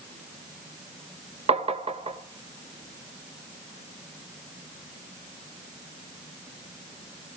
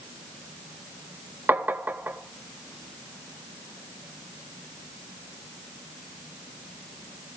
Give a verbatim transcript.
(no speech)